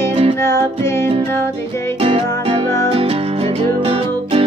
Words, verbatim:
Up in all the days on a road, the